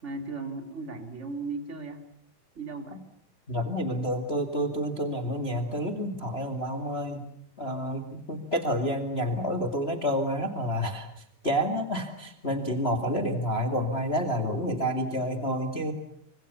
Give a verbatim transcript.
Mà thường ông rảnh thì ông đi chơi á, đi đâu vậy? Rảnh thì bình thường tôi tôi tôi tôi nằm ở nhà tôi lướt điện thoại mà ông ơi. Ờ, cái thời gian nhàn rỗi của tôi nó trôi qua rất là chán á. Nên chỉ một là lướt điện thoại, còn hai đó là rủ người ta đi chơi thôi chứ